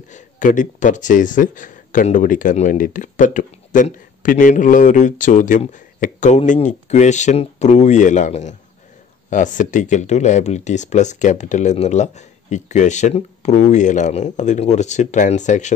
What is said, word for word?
Credit purchase കണ്ടുപിടിക്കാൻ വേണ്ടിയിട്ട് പറ്റും. ദെൻ പിന്നീടുള്ള ഒരു ചോദ്യം അക്കൗണ്ടിങ് ഇക്വേഷൻ പ്രൂവ് ചെയ്യലാണ്. Asset equal to liabilities plus capital എന്നുള്ള ഇക്വേഷൻ പ്രൂവ് ചെയ്യലാണ്. അതിന് കുറച്ച് ട്രാൻസാക്ഷൻ